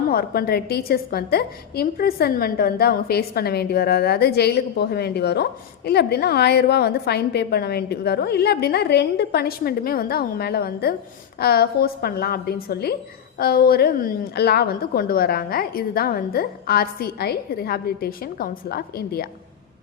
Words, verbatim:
Work பண்ணுற டீச்சர்ஸ்க்கு வந்து imprisonment வந்து அவங்க ஃபேஸ் பண்ண வேண்டி வரும். அதாவது ஜெயிலுக்கு போக வேண்டி வரும். இல்லை அப்படின்னா ஆயிரம் ரூபா வந்து ஃபைன் பே பண்ண வேண்டி வரும். இல்லை அப்படின்னா ரெண்டு பனிஷ்மெண்ட்டுமே வந்து அவங்க மேலே வந்து ஃபோர்ஸ் பண்ணலாம் அப்படின்னு சொல்லி ஒரு லா வந்து கொண்டு வராங்க. இதுதான் வந்து RCI, rehabilitation council of India.